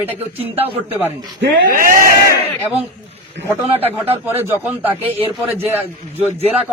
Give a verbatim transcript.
এটা কেউ চিন্তাও করতে পারেনি। এবং ঘটনাটা ঘটার পরে যখন তাকে এরপরে জেরা